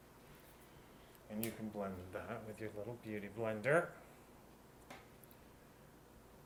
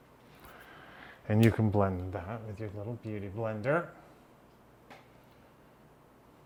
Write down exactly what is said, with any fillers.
And you can blend that with your little beauty blender.